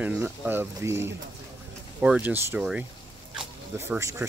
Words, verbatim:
Of the origin story, the first Christian